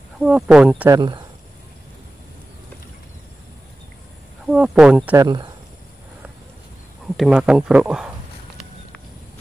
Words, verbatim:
Wah, poncel. Wah, poncel. Dimakan, bro.